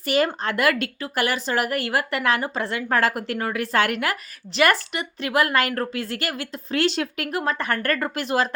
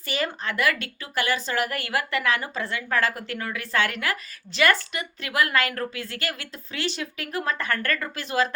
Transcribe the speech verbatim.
Same other ಡಿಕ್ಟು colours ಒಳಗೆ ಇವತ್ತು ನಾನು ಪ್ರೆಸೆಂಟ್ ಮಾಡಾಕೊಂತೀನಿ ನೋಡ್ರಿ ಸಾರಿನ. Just triple nine ರುಪೀಸಿಗೆ with free shifting ಮತ್ತು ಹಂಡ್ರೆಡ್ ರುಪೀಸ್ ವರ್ತ್